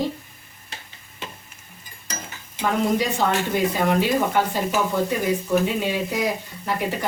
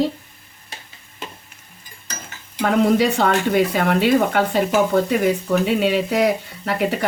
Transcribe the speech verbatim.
మనం ముందే సాల్ట్ వేసామండి, ఒకవేళ సరిపోకపోతే వేసుకోండి. నేనైతే నాకైతే